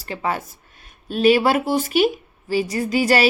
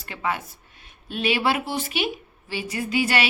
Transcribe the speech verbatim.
उसके पास, लेबर को उसकी वेजेस दी जाएगी।